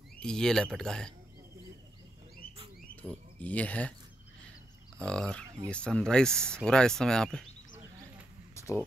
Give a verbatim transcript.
ये लेपर्ड का है। तो ये है और ये सनराइज हो रहा है इस समय यहाँ पे। तो